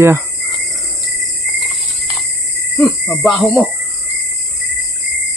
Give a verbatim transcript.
Yeah. Hmm, ang baho mo.